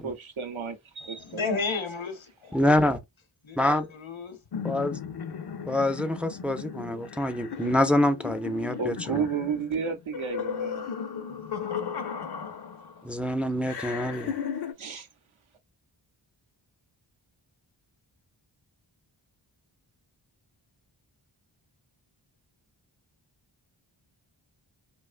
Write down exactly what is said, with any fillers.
پشت مایک نه من باز بازه میخواست بازی کنه گفتم اگه نزنم تا اگه میاد بیاد شما بیاد دیگه اگه میاد زنم میاد اینا